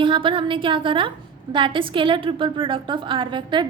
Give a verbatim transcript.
यहाँ पर हमने क्या करा, that is scalar triple product of are vector